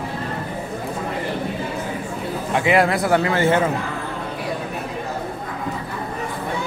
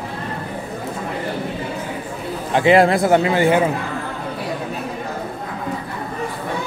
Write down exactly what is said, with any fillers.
Aquella mesa también me dijeron.